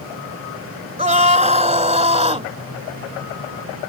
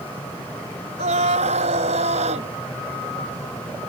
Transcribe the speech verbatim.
(no speech)